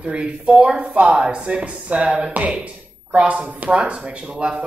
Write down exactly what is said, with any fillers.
three, four, five, six, seven, eight. Cross in front, make sure the left foot